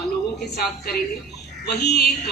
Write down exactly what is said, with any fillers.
लोगों के साथ करेंगे। वही एक